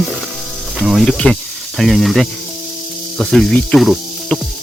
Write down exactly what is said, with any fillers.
어, 이렇게 달려있는데 이것을 위쪽으로 똑